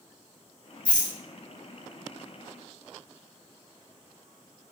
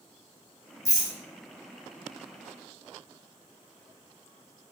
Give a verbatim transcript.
(no speech)